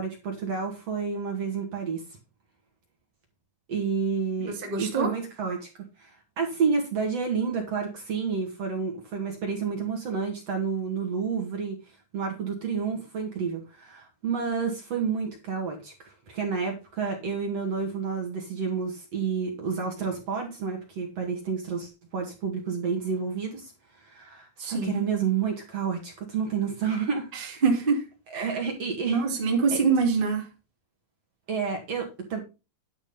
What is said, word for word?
de Portugal foi Uma Vez em Paris. E Você gostou? E foi muito caótico. Assim, a cidade é linda, claro que sim, e foram, foi uma experiência muito emocionante, estar no, no Louvre, no Arco do Triunfo, foi incrível. Mas foi muito caótico, porque na época eu e meu noivo, nós decidimos ir usar os transportes, não é? Porque Paris tem os transportes públicos bem desenvolvidos. Só que era mesmo muito caótico, tu não tem noção. é, e, Nossa, nem consigo é, imaginar. É, eu...